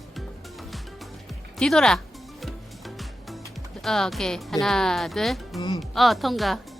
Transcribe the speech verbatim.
뒤돌아. 어, 오케이. 하나, 둘. 음. 어, 통과.